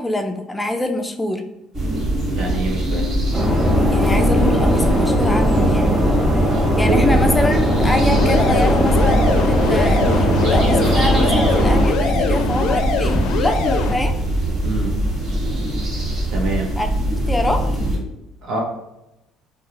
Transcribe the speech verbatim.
هولندا. انا عايزه المشهور. يعني ايه مش فاهم؟ يعني عايزه القميص المشهور عنهم يعني. يعني احنا مثلا ايا كان غيروا مثلا القميص بتاعنا مثلا في الاهلي بقى كده فهو عارف ايه؟ لا فاهم؟ امم تمام. عارف اختيارات؟ اه